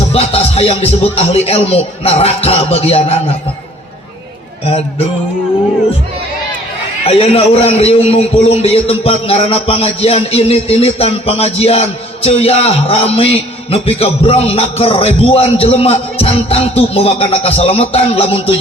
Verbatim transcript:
sebatas hayang disebut ahli ilmu neraka bagian anak Pak. Aduh, ayeuna urang riung mungpulung di tempat ngaranna pengajian init-initan pengajian ceuyah rame nepi ka brong naker ribuan jelema cantang tuh mewakana kasalamatan lamun